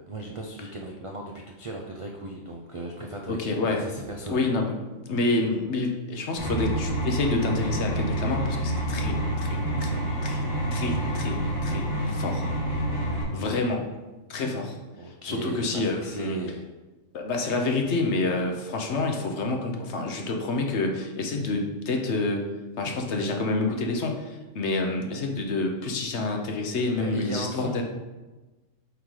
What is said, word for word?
Moi, j'ai pas suivi Kendrick Lamar depuis tout petit, alors que Drake, oui. Donc, euh, je préfère Drake. Ok, ouais. Ça, c'est perso. Oui, non. Mais, mais je pense qu'il faudrait que tu essayes de t'intéresser à Kendrick Lamar parce que c'est très, très, très, très, très, très fort. Vraiment, très fort. Surtout que si... Euh, c'est... Bah, c'est la vérité, mais euh, franchement, il faut vraiment comprendre. Enfin, je te promets que essaie de peut-être. Euh... Enfin, je pense que tu as déjà quand même écouté les sons, mais euh, essaie de, de plus t'y intéresser, même les histoires d'elle.